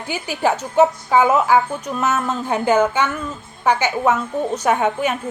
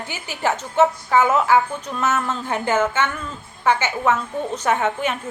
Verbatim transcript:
Jadi tidak cukup kalau aku cuma mengandalkan pakai uangku, usahaku yang di